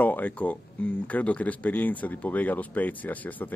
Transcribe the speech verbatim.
Però ecco, mh, credo che l'esperienza di Povega allo Spezia sia stata